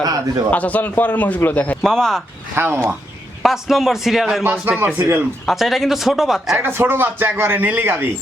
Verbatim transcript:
হ্যাঁ দিতে পারবো। আচ্ছা চলেন পরের মহিষগুলো দেখাই মামা। হ্যাঁ মামা পাঁচ নম্বর সিরিয়ালের মহিষ দেখতেছি। আচ্ছা এটা কিন্তু ছোট বাচ্চা, একটা ছোট বাচ্চা একবারে নীলি গাবি।